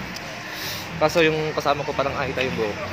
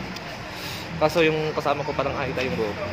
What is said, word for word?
Kaso yung kasama ko parang ahita yung buhok.